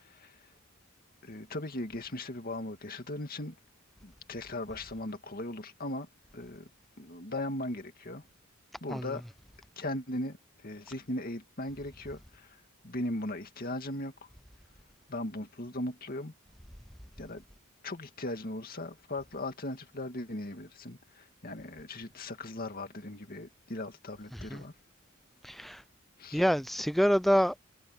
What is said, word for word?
E, tabii ki geçmişte bir bağımlılık yaşadığın için tekrar başlaman da kolay olur ama e, dayanman gerekiyor. Burada Anladım. kendini, e, zihnini eğitmen gerekiyor. Benim buna ihtiyacım yok. Ben bunsuz da mutluyum. Ya da çok ihtiyacın olursa farklı alternatifler de deneyebilirsin. Yani çeşitli sakızlar var dediğim gibi dil altı tabletleri var. Ya sigarada